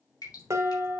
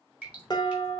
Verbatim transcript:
(no speech)